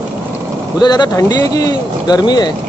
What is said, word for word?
उधर ज़्यादा ठंडी है कि गर्मी है?